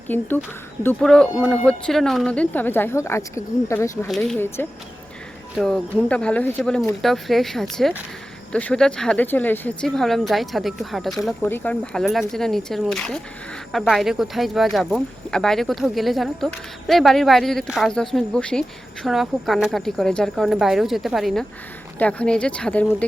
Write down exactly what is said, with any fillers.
কিন্তু দুপুরও মানে হচ্ছিল না অন্যদিন। তবে যাই হোক আজকে ঘুমটা বেশ ভালোই হয়েছে। তো ঘুমটা ভালো হয়েছে বলে মুডটাও ফ্রেশ আছে। তো সোজা ছাদে চলে এসেছি, ভাবলাম যাই ছাদে একটু হাঁটাচলা করি, কারণ ভালো লাগছে না নিচের মধ্যে। আর বাইরে কোথায় বা যাবো, আর বাইরে কোথাও গেলে জানো তো প্রায় বাড়ির বাইরে যদি একটু পাঁচ দশ মিনিট বসি সোনামা খুব কান্নাকাটি করে, যার কারণে বাইরেও যেতে পারি না। তো এখন এই যে ছাদের মধ্যে